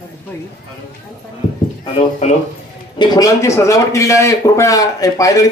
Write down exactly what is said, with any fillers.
hello hello ही फुलांची सजावट केलेली आहे, कृपया पायदळी